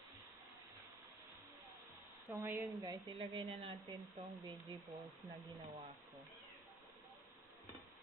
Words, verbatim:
So, ngayon guys, ilagay na natin tong veggie balls na ginawa ko.